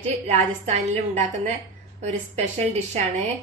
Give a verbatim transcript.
രാജസ്ഥാനിലും ഉണ്ടാക്കുന്ന ഒരു സ്പെഷ്യൽ ഡിഷാണ്.